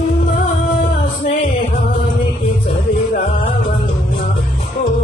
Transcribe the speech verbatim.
స్నేహానికి చదిరావన్న